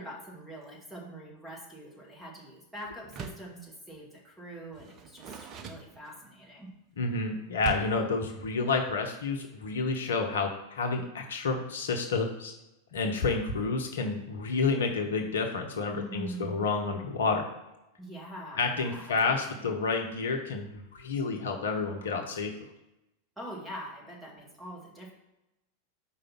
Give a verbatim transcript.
about some real life submarine rescues where they had to use backup systems to save the crew, and it was just really fascinating. Hmm. Yeah, you know, those real life rescues really show how having extra systems and trained crews can really make a big difference whenever things go Hmm. wrong underwater. Yeah, Acting yeah, fast with the absolutely. right gear can really help everyone get out safely. Oh, yeah, I bet that makes all the difference.